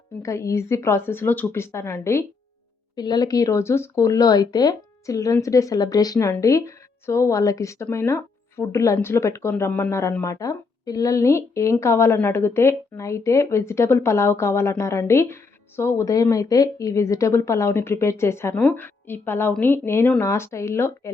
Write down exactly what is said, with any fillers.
ఇంకా ఈజీ ప్రాసెస్లో చూపిస్తానండి. పిల్లలకి ఈరోజు స్కూల్లో అయితే చిల్డ్రన్స్ డే సెలబ్రేషన్ అండి. సో వాళ్ళకి ఇష్టమైన ఫుడ్ లంచ్లో పెట్టుకొని రమ్మన్నారనమాట. పిల్లల్ని ఏం కావాలని అడిగితే నైటే వెజిటేబుల్ పలావ్ కావాలన్నారండి. సో ఉదయం అయితే ఈ వెజిటేబుల్ పలావ్ని ప్రిపేర్ చేశాను. ఈ పలావ్ని నేను నా స్టైల్లో